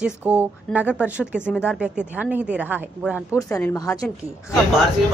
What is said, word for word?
जिसको नगर परिषद के जिम्मेदार व्यक्ति ध्यान नहीं दे रहा है। बुरहानपुर से अनिल महाजन की खबर।